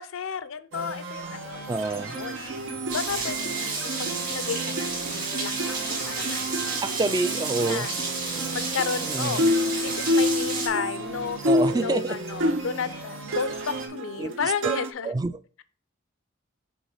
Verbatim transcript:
sir gan'to, ito yung ano Oo. sitwasyon, baka puwede natin maglagay siya ng lockdown para ma-ano Actually, oo. na magkaroon oh, this is my me time, no Oo. no ano, do not don't talk to me, parang gano'n.